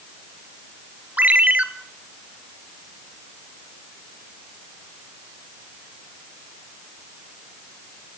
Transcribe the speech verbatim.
(no speech)